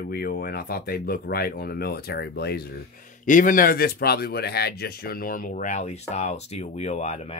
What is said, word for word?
wheel, and I thought they'd look right on the military Blazer. Even though this probably would have had just your normal rally style steel wheel, I'd imagine.